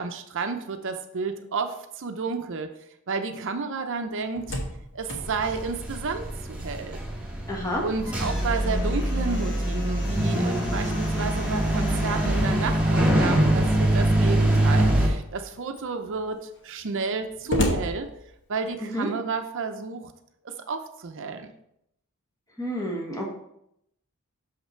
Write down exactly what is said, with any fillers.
Am Strand wird das Bild oft zu dunkel, weil die Kamera dann denkt, es sei insgesamt zu hell. Aha. Und auch bei sehr dunklen Motiven, wie beispielsweise beim Konzert in der Nachaufnahme, passiert das Gegenteil. Das Foto wird schnell zu hell, weil die Mhm. Kamera versucht, es aufzuhellen. Hm,